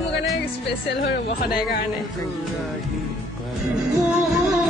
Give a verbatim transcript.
Mo kana special hor mo khanai karone.